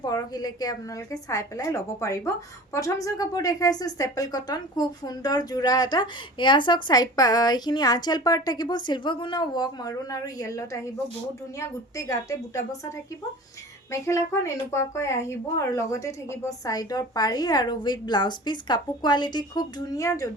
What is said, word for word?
পৰহিলৈকে আপোনালোকে চাই পেলাই ল'ব পাৰিব। প্ৰথমযোৰ কাপোৰ দেখাইছোঁ ষ্টেপল কটন, খুব সুন্দৰ যোৰা এটা। এয়া চাওক চাইড এইখিনি আঁচল পাৰ্ট থাকিব, চিলভাৰ গুণা ৱৰ্ক মাৰুন আৰু য়েল্লত আহিব, বহুত ধুনীয়া, গোটেই গাতে বুটা বচা থাকিব। মেখেলাখন এনেকুৱাকৈ আহিব আৰু লগতে থাকিব চাইডৰ পাৰি আৰু উইথ ব্লাউজ পিচ। কাপোৰ কোৱালিটি খুব ধুনীয়া।